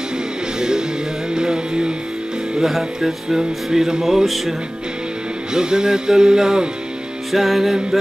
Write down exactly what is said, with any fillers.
Baby, I love you with a heart that's filled with sweet emotion. Looking at the love shining back.